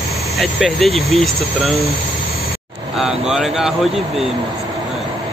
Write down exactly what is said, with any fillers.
É de perder de vista o trânsito. Agora agarrou de ver, meu filho.